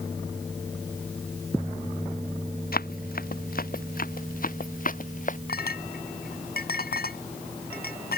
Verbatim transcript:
(no speech)